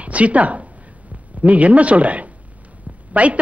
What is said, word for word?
சீதா, நீ என்ன சொல்ற? வைத்து